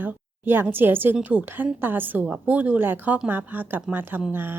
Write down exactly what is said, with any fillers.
แล้วหยางเจี๋ยจึงถูกท่านตาสัวผู้ดูแลคอกม้าพากลับมาทำงาน